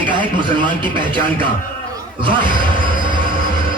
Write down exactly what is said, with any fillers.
है मुसलमान की पहचान का। वाह